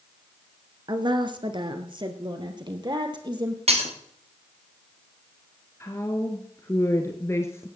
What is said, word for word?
Alas, madame, said Lord Antony, that is impossible. How could they